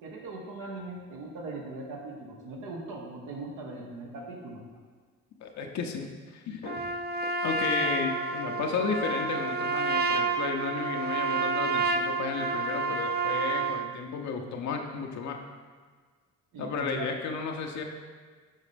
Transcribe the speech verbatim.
Si a ti te gustó un anime, te gusta desde el primer capítulo. Si no te gustó, no te gusta desde el primer capítulo. Es que sí. Aunque me ha pasado diferente con otros animes. Por ejemplo, hay un anime que no me llamó tanto la atención capaz en el primero, pero después con el tiempo me gustó más, mucho más. O sea, pero la idea es que uno no se cierre.